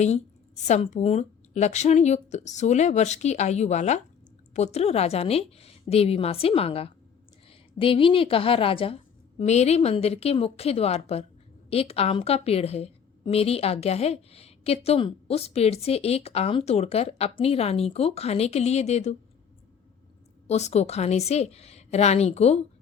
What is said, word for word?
संपूर्ण लक्षण युक्त सोलह वर्ष की आयु वाला पुत्र राजा ने देवी माँ से मांगा। देवी ने कहा, राजा, मेरे मंदिर के मुख्य द्वार पर एक आम का पेड़ है। मेरी आज्ञा है कि तुम उस पेड़ से एक आम तोड़कर अपनी रानी को खाने के लिए दे दो। उसको खाने से रानी को